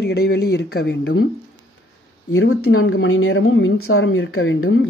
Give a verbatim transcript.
இடைவெளி இருக்க வேண்டும். இருபத்தி நான்கு மணி நேரமும் மின்சாரம் இருக்க வேண்டும்.